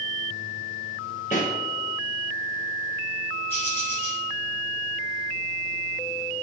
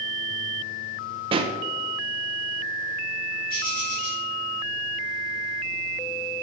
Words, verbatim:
(no speech)